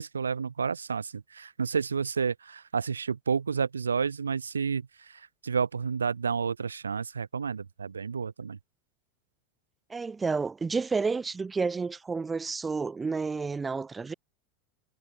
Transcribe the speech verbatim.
que eu levo no coração, assim. Não sei se você assistiu poucos episódios, mas se tiver a oportunidade de dar uma outra chance, recomendo. É bem boa também. É, então, diferente do que a gente conversou, né, na outra vez,